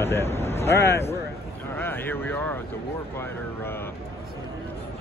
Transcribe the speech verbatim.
All right, we're all right. Here we are at the Warfighter uh,